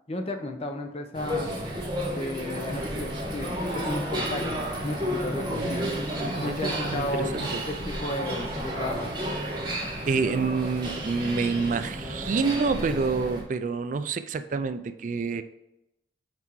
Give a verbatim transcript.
Yo no te había comentado, una empresa de análisis de fotovoltaica, muy superior, y ella ha aplicado Interesante. este tipo de, de trabajo. Eh, en- me imagino, pero, pero no sé exactamente qué.